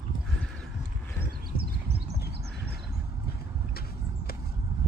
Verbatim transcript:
(no speech)